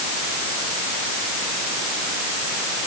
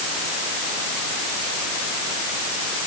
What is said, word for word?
(no speech)